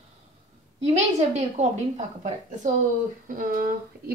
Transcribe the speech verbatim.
Image எப்படி இருக்கும் அப்படின்னு பார்க்க போகிறேன். ஸோ